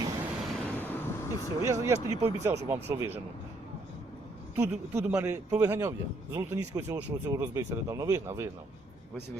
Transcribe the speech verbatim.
І все. Я, я ж тоді пообіцяв, що вам що вижену. Тут, тут у мене повиганяв я. Золотоніського цього, що цього розбився недавно, вигнав, вигнав. Василь